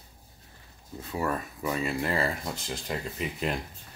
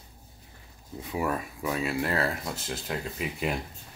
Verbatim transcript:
Before going in there, let's just take a peek in